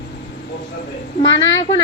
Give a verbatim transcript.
মানা এখন